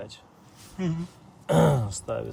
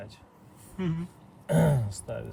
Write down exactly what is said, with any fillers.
Угу. Ставить.